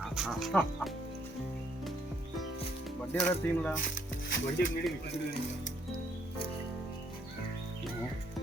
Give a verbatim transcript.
വണ്ടി എവിടെ എത്തിയില്ല. വണ്ടി